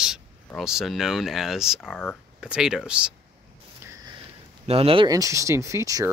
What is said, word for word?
also known as our potatoes. Now, another interesting feature